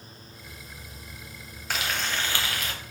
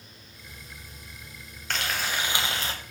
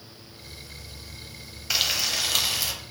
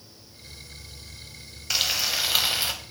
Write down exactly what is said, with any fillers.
(no speech)